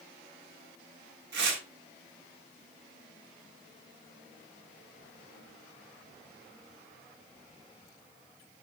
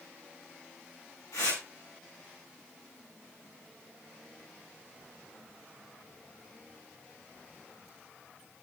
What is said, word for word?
(no speech)